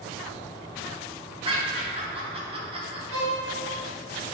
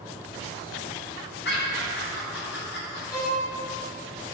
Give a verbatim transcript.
(no speech)